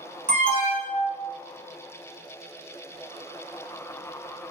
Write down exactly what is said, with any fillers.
(no speech)